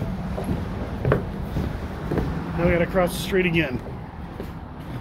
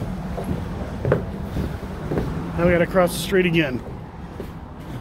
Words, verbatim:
Now we gotta cross the street again.